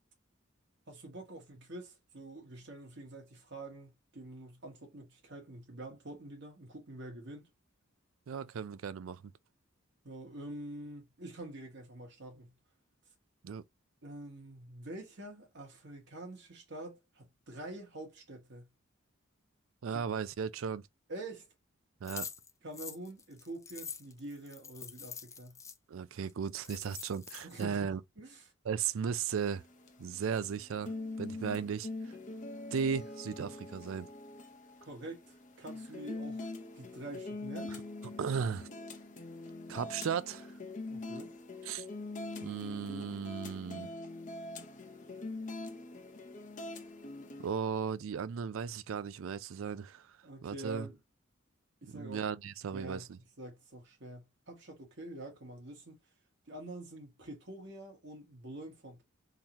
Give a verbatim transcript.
Hast du Bock auf ein Quiz? So, wir stellen uns gegenseitig Fragen, geben uns Antwortmöglichkeiten und wir beantworten die dann und gucken, wer gewinnt. Ja, können wir gerne machen. Ja, ähm, ich kann direkt einfach mal starten. Ja. Ähm, welcher afrikanische Staat hat drei Hauptstädte? Ja, weiß jetzt schon. Echt? Ja. Kamerun, Äthiopien, Nigeria oder Südafrika? Okay, gut, ich dachte schon. Ähm, es müsste sehr sicher, bin ich mir eigentlich, D, Südafrika sein. Korrekt. Kannst du dir auch die drei Stück merken? Kapstadt. Okay. Mm. Oh, die anderen weiß ich gar nicht, um ehrlich zu sein. Okay, Warte. ich sage auch, Ja, nee, sorry, ja, weiß nicht. ich sage es ist auch schwer. Kapstadt, okay, ja, kann man wissen. Die anderen sind Pretoria und Bloemfontein.